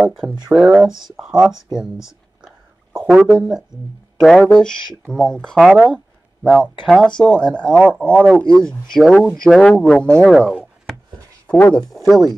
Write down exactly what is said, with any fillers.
uh, Contreras, Hoskins, Corbin, Darvish, Moncada, Mountcastle, and our auto is JoJo Romero for the Phillies.